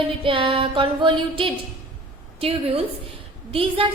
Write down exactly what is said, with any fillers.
convoluted tubules. These are